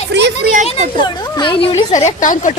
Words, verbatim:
free free ಆಗಿ ಕೊಟ್ಟರು main ಇವಳಿಗೆ ಸರಿಯಾಗಿ ಟಾಂಗ್ ಕೊಟ್ಟು